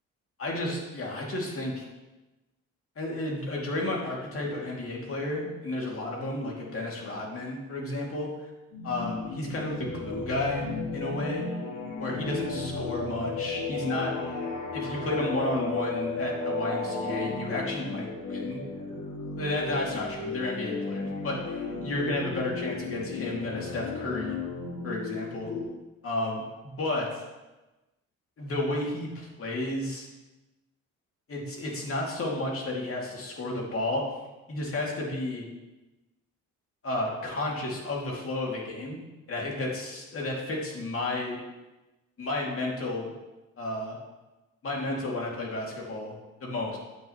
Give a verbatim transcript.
I just yeah, I just think a a a Draymond archetype of N B A player, and there's a lot of them, like a Dennis Rodman, for example, um, he's kind of the glue guy in a way, where he doesn't score much. He's not if you played him one-on-one at the Y M C A, you actually might win. That that's not true, they're N B A players, but you're gonna have a better chance against him than a Steph Curry, for example. Um, but the way he plays, it's it's not so much that he has to score the ball. He just has to be uh, conscious of the flow of the game, and I think that's that fits my my mental uh, my mental when I play basketball the most.